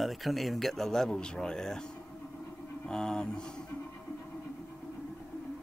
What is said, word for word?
They couldn't even get the levels right here. Um,